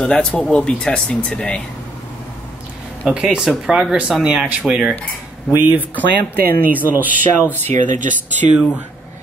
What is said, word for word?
So that's what we'll be testing today. Okay, so progress on the actuator. We've clamped in these little shelves here. They're just two